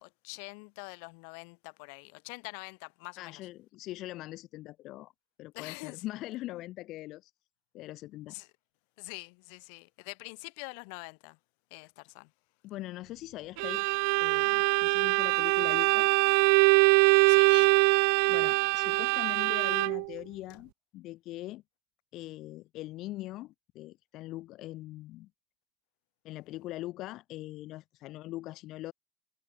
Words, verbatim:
ochenta, de los noventa por ahí. ochenta, noventa, más o ah, menos. Yo, sí, yo le mandé setenta, pero, pero puede ser sí. más de los noventa que de los, que de los setenta. Sí, sí, sí. De principio de los noventa es Tarzán. Bueno, no sé si sabías que hay... Eh, no sé si viste la película Luca. Sí. Bueno, supuestamente hay una teoría de que eh, el niño de, que está en, Luca, en, en la película Luca, eh, no, o sea, no Luca, sino el